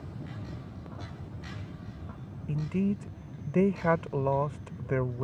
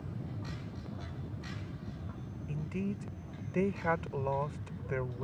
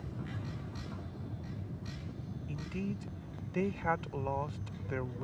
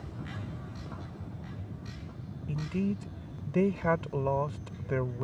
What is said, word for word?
Indeed, they had lost their way.